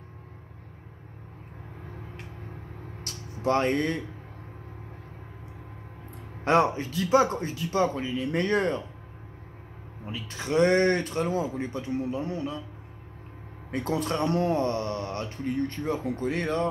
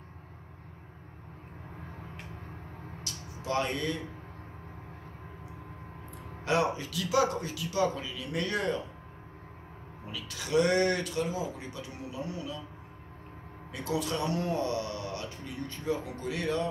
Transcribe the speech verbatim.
Faut parier. Alors, je dis pas, je dis pas qu'on est les meilleurs. On est très très loin, on connaît pas tout le monde dans le monde. Hein. Mais contrairement à, à tous les youtubeurs qu'on connaît là,